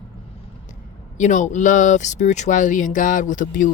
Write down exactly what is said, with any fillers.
you know, love, spirituality, and God with a